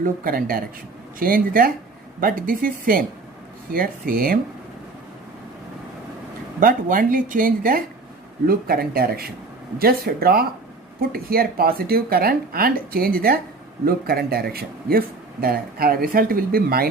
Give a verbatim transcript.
loop current direction. Change the, but this is same. Here same, but only change the loop current direction. Just draw, put here positive current and change the loop current direction. If the result will be minus